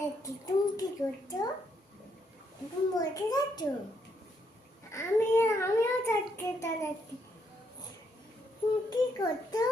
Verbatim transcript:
তুমি কি করছো? তুমি বলতে যাচ্ছ? আমি আমিও চাচ্ছি তার কি করছো?